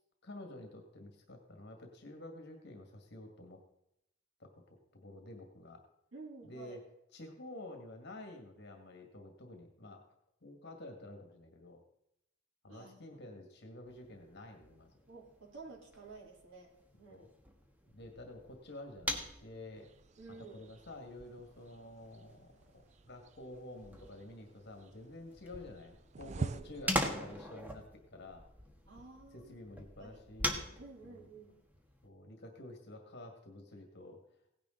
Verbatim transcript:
彼女にとってもきつかったのは、やっぱり中学受験をさせようと思ったこと、ところで僕が。うん、で、はい、地方にはないので、あんまり、特に、まあ、他あたりだったらあるかもしれないけど、浜松近辺で中学受験でないので、まず。ほとんど聞かないですね。うん、で、例えばこっちはあるじゃないですか。で、またこれがさ、いろいろその、学校訪問とかで見に行くとさ、もう全然違うじゃない。高校と中学と一緒になっていくから、設備も立派だし、理科教室は科学と物理と